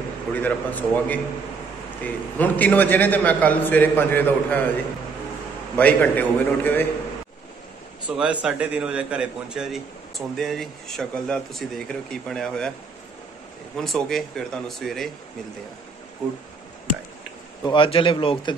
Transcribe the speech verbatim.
थोड़ी देर आप सोवांगे तो हुण तीन बजे ने, तो मैं कल सवेरे पाँच बजे का उठा जी, बाई घंटे हो गए ने उठे हुए। सो गाइस साढ़े तीन बजे घरे पहुंचे जी, सोंदे हैं जी। शक्ल दा तुसीं देख रहे हो की बनया होया। हुण सो के फिर तुहानूं सवेरे मिलते हैं। Good night. तो अज वाले व्लॉग ते